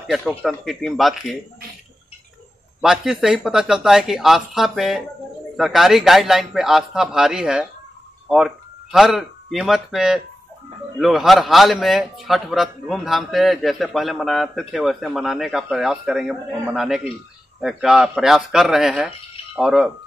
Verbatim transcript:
या अशोक तंत्र की टीम बात की। बातचीत से ही पता चलता है कि आस्था पे, सरकारी गाइडलाइन पे आस्था भारी है और हर कीमत पे लोग हर हाल में छठ व्रत धूमधाम से जैसे पहले मनाते थे वैसे मनाने का प्रयास करेंगे, मनाने की का प्रयास कर रहे हैं। और